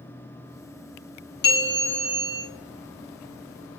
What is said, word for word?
(no speech)